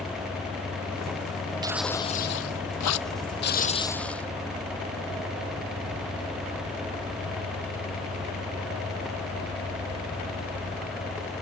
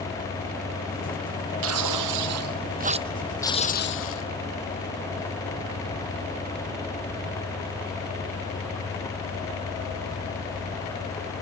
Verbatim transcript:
(no speech)